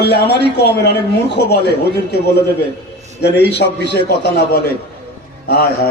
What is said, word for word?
আমারই কমের অনেক মূর্খ বলে, হুজুরকে বলে দেবে যেন এই সব বিষয়ে কথা না বলে। হায় হায়।